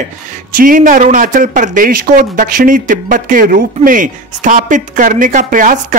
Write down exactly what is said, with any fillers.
चीन अरुणाचल प्रदेश को दक्षिणी तिब्बत के रूप में स्थापित करने का प्रयास कर